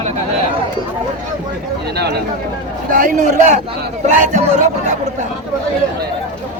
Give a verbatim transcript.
ஐநூறு ரூபா தொள்ளாயிரத்தி ஐம்பது ரூபா கொடுத்தா கொடுப்பேன்.